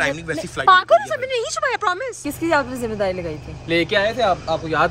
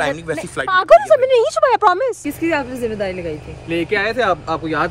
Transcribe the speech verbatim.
Timing वैसी flight पागल से मैंने नहीं छुपाया प्रॉमिस। किसकी आपने जिम्मेदारी लगाई थी? लेके आए थे आप, आपको याद